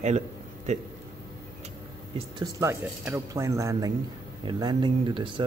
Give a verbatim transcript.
It's just like an aeroplane landing. You're landing to the surface.